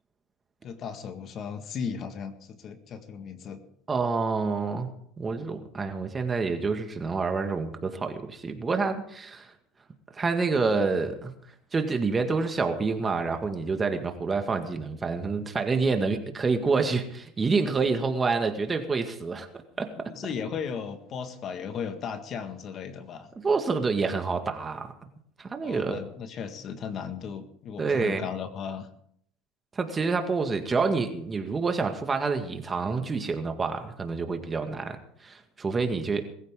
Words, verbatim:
就大手无双 Z 好像是这叫这个名字。哦，我就哎，我现在也就是只能玩玩这种割草游戏。不过它它那个就这里边都是小兵嘛，然后你就在里面胡乱放技能，反正反正你也能可以过去，一定可以通关的，绝对不会死。是也会有 boss 吧，也会有大将之类的吧。boss 的也很好打，他那哦，那个那确实，它难度如果不是很高对。的话，它其实它 boss 只要你你如果想触发它的隐藏剧情的话，可能就会比较难，除非你去